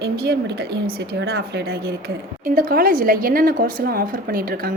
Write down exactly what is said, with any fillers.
MGR medical யூனிவர்சிட்டியோட affiliate ஆகியிருக்கு. இந்த காலேஜில் என்னென்ன கோர்ஸ்லாம் ஆஃபர் பண்ணிகிட்டு இருக்காங்க